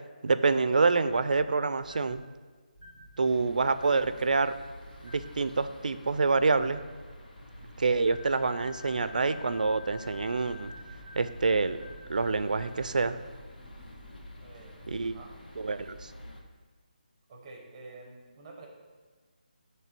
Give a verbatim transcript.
dependiendo del lenguaje de programación, tú vas a poder crear distintos tipos de variables que ellos te las van a enseñar ahí cuando te enseñen este, los lenguajes que sea y lo verás. Ok, eh, una pregunta.